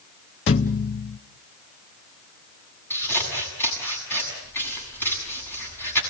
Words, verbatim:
(no speech)